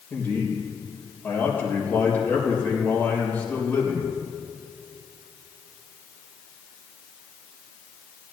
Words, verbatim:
Indeed, I ought to reply to everything while I am still living.